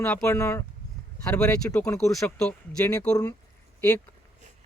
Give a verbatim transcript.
आपण हरभऱ्याची टोकन करू शकतो, जेणेकरून एक